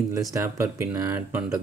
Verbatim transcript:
இதில் ஸ்டாப்லர் பின்னை ஆட் பண்ணுறது.